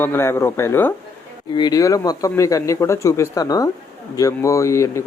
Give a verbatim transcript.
వందల యాభై రూపాయలు. ఈ వీడియోలో మొత్తం మీకు అన్ని కూడా చూపిస్తాను, జంబో ఇవన్నీ